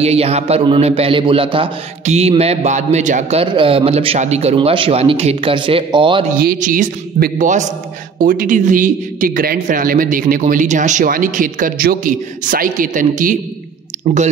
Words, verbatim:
ये यहाँ पर उन्होंने पहले बोला था कि मैं बाद में जाकर आ, मतलब शादी करूंगा शिवानी खेदकर से, और ये चीज़ बिग बॉस ओटीटी थ्री के ग्रैंड फिनाले में देखने को मिली, जहाँ शिवानी खेदकर जो कि साई केतन की गर्ल